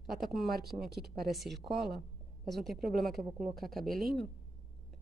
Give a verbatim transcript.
Ela tá com uma marquinha aqui que parece de cola, mas não tem problema que eu vou colocar cabelinho.